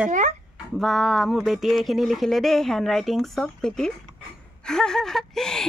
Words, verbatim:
বা মোৰ বেটিয়ে এইখিনি লিখিলে দেই হেণ্ড ৰাইটিং চব বেটিৰ